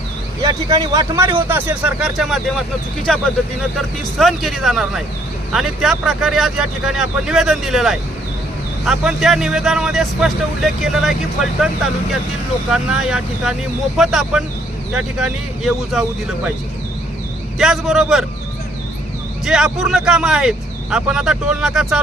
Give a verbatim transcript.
या ठिकाणी वाटमारी होत असेल सरकारच्या माध्यमातून चुकीच्या पद्धतीनं तर ती सहन केली जाणार नाही आणि त्या प्रकारे आज या ठिकाणी आपण निवेदन दिलेलं आहे। आपण त्या निवेदनामध्ये स्पष्ट उल्लेख केलेला आहे की फलटण तालुक्यातील लोकांना या ठिकाणी मोफत आपण या ठिकाणी येऊ जाऊ दिलं पाहिजे। त्याचबरोबर जे अपूर्ण कामं आहेत, आपण आता टोल नाका चालू